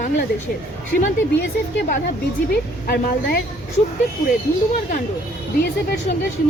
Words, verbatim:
বাংলাদেশের সীমান্তে বিএসএফ কে বাধা বিজিবির আর মালদাহের শক্তিপুরে ধুন্ধুমার কাণ্ড। বিএসএফ এর সঙ্গে